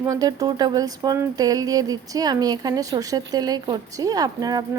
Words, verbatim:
মধ্যে two table spoon তেল দিয়ে দিচ্ছি। আমি এখানে সর্ষের তেলেই করছি, আপনারা আপনার